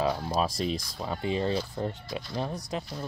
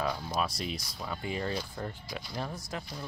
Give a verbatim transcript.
uh, mossy, swampy area at first, but now this is definitely